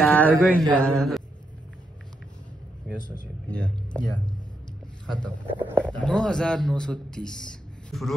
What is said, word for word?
Yeah, going there. Yeah. Yeah. खत्म नौ हजार नौ सौ तीस